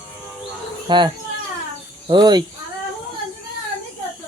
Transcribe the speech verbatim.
হ্যাঁ ওই